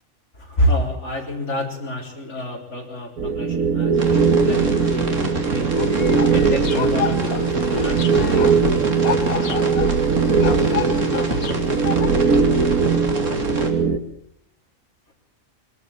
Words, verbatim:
Uh, I think that's national uh, pro- uh, progression as well. Like in in fintech startups, financial services,